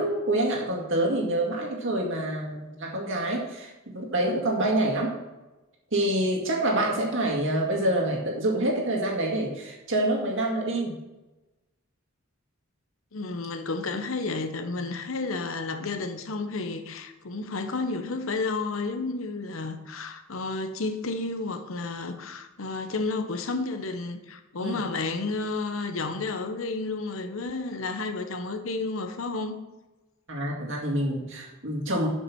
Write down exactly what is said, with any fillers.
Ôi anh ạ, còn tớ thì nhớ mãi cái thời mà là con gái, lúc đấy cũng còn bay nhảy lắm. Thì chắc là bạn sẽ phải ờ, bây giờ là phải tận dụng hết cái thời gian đấy để chơi nốt mấy năm nữa đi. Ừm, mình cũng cảm thấy vậy, tại mình thấy là lập gia đình xong thì cũng phải có nhiều thứ phải lo, giống như là ờ, chi tiêu, hoặc là ờ, chăm lo cuộc sống gia đình. Ủa mà Ừ. bạn ờ, dọn ra ở riêng luôn rồi, với là hai vợ chồng ở riêng luôn rồi phải không? À, thực ra thì mình ừ, chồng